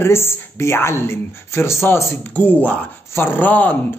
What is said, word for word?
مدرس بيعلم، في رصاصة جوع، فران